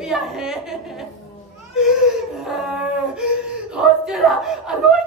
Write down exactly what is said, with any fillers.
hostia, allora